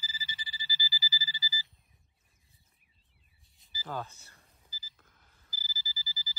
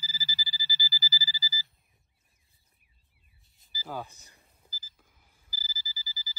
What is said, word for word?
Nossa.